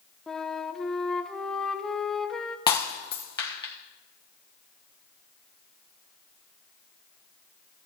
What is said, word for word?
(no speech)